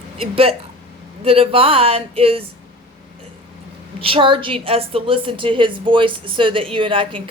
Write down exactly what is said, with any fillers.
but the divine is charging us to listen to his voice so that you and I can